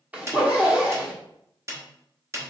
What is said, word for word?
(no speech)